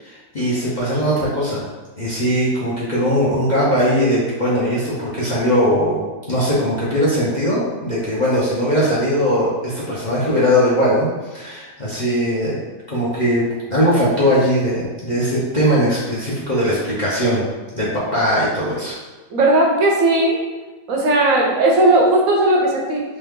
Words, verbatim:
Y se pasaron a otra cosa. Y sí, como que quedó un, un gap ahí de que, bueno, ¿y esto por qué salió? No sé, como que pierde sentido de que, bueno, si no hubiera salido este personaje hubiera dado igual, ¿no? Así, eh, como que algo faltó allí de, de ese tema en específico de la explicación del papá y todo eso. ¿Verdad que sí? O sea, eso es lo, justo eso es lo que sentí.